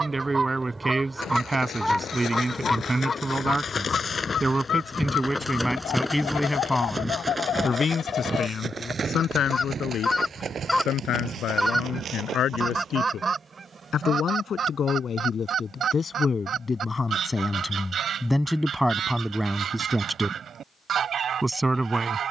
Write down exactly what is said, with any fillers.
everywhere with caves and passages leading into impenetrable darkness. There were pits into which we might so easily have fallen, ravines to span, sometimes with a leap, sometimes by a long and arduous detour. After one foot to go away he lifted, "This word did Muhammad say unto me, then to depart upon the ground he stretched it." Was sort of way.